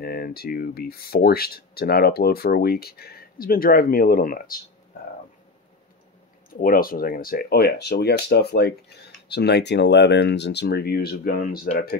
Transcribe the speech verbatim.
and to be forced to not upload for a week has been driving me a little nuts. Um, what else was I going to say? Oh yeah, so we got stuff like some nineteen elevens and some reviews of guns that I picked